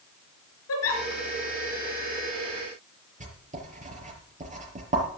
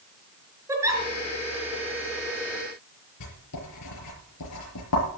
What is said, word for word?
(no speech)